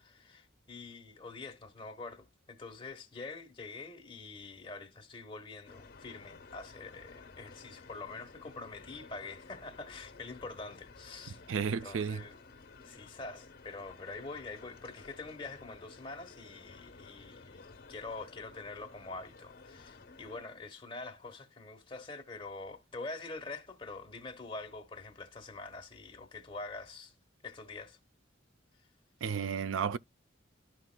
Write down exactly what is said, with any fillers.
y, o diez, no, no me acuerdo. Entonces llegué, llegué y ahorita estoy volviendo firme a hacer eh, ejercicio. Por lo menos me comprometí y pagué, que es lo importante. Ok. Entonces, sí, sas, pero, pero ahí voy, ahí voy, porque es que tengo un viaje como en dos semanas y, y quiero, quiero tenerlo como hábito. Y bueno, es una de las cosas que me gusta hacer, pero te voy a decir el resto, pero dime tú algo, por ejemplo, esta semana, sí, o que tú hagas estos días. Eh, no,